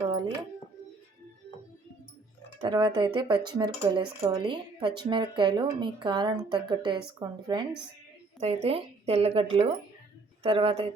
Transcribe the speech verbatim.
వేసుకోవాలి. తర్వాత అయితే పచ్చిమిరపకాయలు వేసుకోవాలి. పచ్చిమిరపకాయలు మీ కారానికి తగ్గట్టు వేసుకోండి ఫ్రెండ్స్. అయితే తెల్లగడ్డలు, తర్వాత